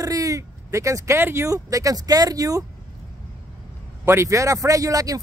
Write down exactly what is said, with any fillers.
They can scare you. They can scare you. But if you're afraid, you're like in